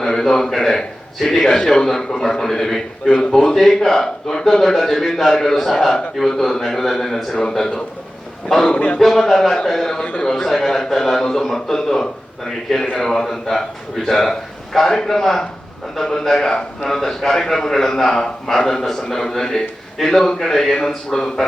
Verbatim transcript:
ನಾವೇನೋ ಒಂದ್ ಕಡೆ ಸಿಟಿಗೆ ಅಷ್ಟೇ ಒಂದು ಮಾಡ್ಕೊಂಡಿದೀವಿ. ಇವತ್ತು ಬಹುತೇಕ ದೊಡ್ಡ ದೊಡ್ಡ ಜಮೀನ್ದಾರಗಳು ಸಹ ಇವತ್ತು ನಗರದಲ್ಲಿ ನೆಲೆಸಿರುವಂತದ್ದು. ಅವರು ಉದ್ಯಮದಾರ ಆಗ್ತಾ ಇದ್ದಾರೆ ಮತ್ತು ವ್ಯವಸಾಯಗಾರ ಆಗ್ತಾ ಇಲ್ಲ ಅನ್ನೋದು ಮತ್ತೊಂದು ನನಗೆ ಖೇದಕರವಾದಂತ ವಿಚಾರ. ಕಾರ್ಯಕ್ರಮ ಅಂತ ಬಂದಾಗ ನಾನೊಂದಷ್ಟು ಕಾರ್ಯಕ್ರಮಗಳನ್ನ ಮಾಡಿದಂತ ಸಂದರ್ಭದಲ್ಲಿ ಎಲ್ಲೋ ಒಂದ್ ಕಡೆ ಏನನ್ಸ್ಬಿಡೋದು